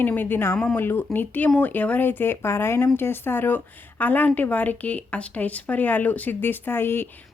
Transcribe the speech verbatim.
ఎనిమిది నామములు నిత్యము ఎవరైతే పారాయణం చేస్తారో అలాంటి వారికి అష్టైశ్వర్యాలు సిద్ధిస్తాయి.